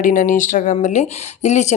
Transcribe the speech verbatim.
ಮಾಡಿ ನನ್ನ ಇನ್ಸ್ಟಾಗ್ರಾಮಲ್ಲಿ ಇಲ್ಲಿ